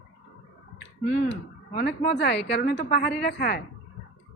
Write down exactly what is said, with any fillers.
হুম, অনেক মজা, এই কারণে তো পাহাড়িরা খায়।